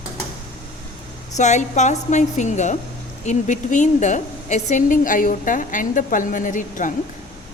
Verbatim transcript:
So I will pass my finger in between the ascending aorta and the pulmonary trunk.